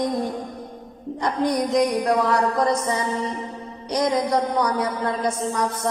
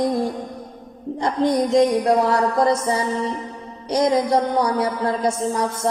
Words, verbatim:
আপনি যেই ব্যবহার করেছেন এর জন্য আমি আপনার কাছে মাফ